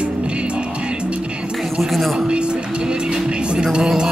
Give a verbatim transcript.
Okay, we're gonna we're gonna roll on.